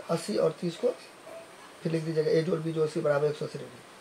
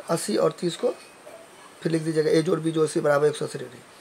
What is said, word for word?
अस्सी और तीस को फिर लिख दीजिएगा, ए जोड़ बी जोड़ सी बराबर एक सौ अस्सी डिग्री।